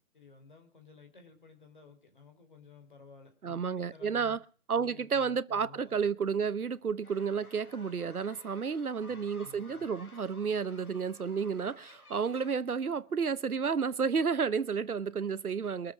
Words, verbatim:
சரி வந்தவங்க கொஞ்சம் லைட்டா ஹெல்ப் பண்ணி தந்தா ஓகே. நமக்கும் கொஞ்சம் பரவால்ல. ஹெல்ப் ஆமாங்க. பண்ணி ஏன்னா, தராங்க. அவங்க கிட்ட ம். வந்து பாத்திரம் கழுவி குடுங்க, வீடு கூட்டி குடுங்கலாம் கேட்க முடியாது. ஆனா சமையல்ல வந்து நீங்க செஞ்சது ரொம்ப அருமையா இருந்ததுங்கன்னு சொன்னீங்கன்னா, அவங்களுமே வந்து, "ஐயோ! அப்படியா சரி வா நான் செய்றேன்" அப்படின்னு சொல்லிட்டு வந்து கொஞ்சம் செய்வாங்க.